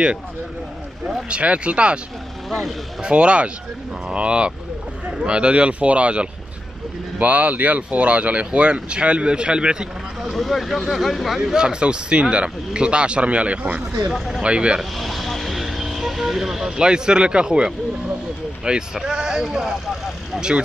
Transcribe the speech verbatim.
ياك شحال ثلاطاش فوراج هاك هذا ديال الفوراج الخوت بال ديال الفوراج الاخوان شحال شحال بعتي خمسة وستين درهم ثلاطاش رميه الاخوان غيبارد الله يسر لك اخويا الله يسر نمشيو